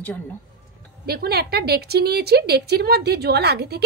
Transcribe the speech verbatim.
জন্য। দেখুন একটা ডেকচি নিয়েছি, ডেকচির মধ্যে জল আগে থেকে